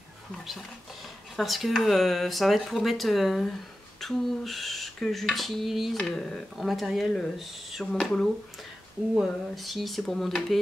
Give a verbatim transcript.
Comme ça. Parce que euh, ça va être pour mettre euh, tout ce que j'utilise euh, en matériel euh, sur mon polo, ou euh, si c'est pour mon D P,